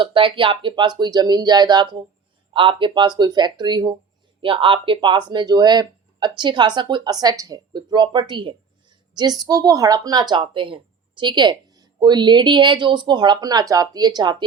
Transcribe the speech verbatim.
सकता है कि आपके पास कोई ज़मीन जायदाद हो, आपके पास कोई फैक्ट्री हो, या आपके पास में जो है अच्छे खासा कोई असेट है, कोई प्रॉपर्टी है जिसको वो हड़पना चाहते हैं। ठीक है, कोई लेडी है जो उसको हड़पना चाहती है चाहती